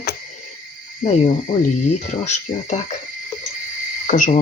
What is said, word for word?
Даю олії трошки отак. Покажу вам.